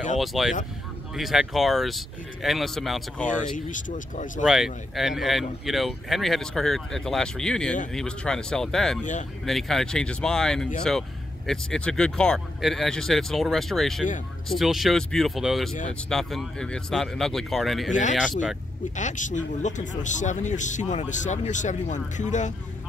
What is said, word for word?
yep. all his life. Yep. He's had cars, endless amounts of cars. Yeah, he restores cars left right. and right. And, yeah, and right. you know, Henry had his car here at the last reunion, yeah. and he was trying to sell it then. Yeah. And then he kind of changed his mind. And yeah. so it's it's a good car. It, as you said, it's an older restoration. Yeah. Cool. Still shows beautiful, though. There's, yeah. It's nothing. It's not an ugly car in any, in any actually, aspect. We actually were looking for a seventy, or he wanted a seventy or seventy-one Cuda.